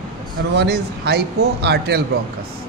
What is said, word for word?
and one is hypoarterial bronchus.